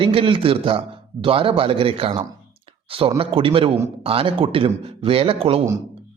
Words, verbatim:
കരിങ്കല്ലിൽ തീർത്ത ദ്വാരപാലകരെ കാണാം. സ്വർണ്ണ കൊടിമരവും ആനക്കൊട്ടിലും വേലക്കുളവും